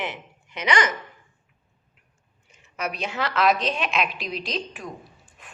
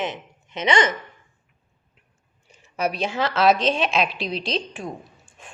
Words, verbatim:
है ना। अब यहाँ आगे है एक्टिविटी टू।